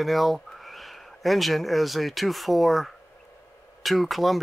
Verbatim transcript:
L engine as a two four two Columbia.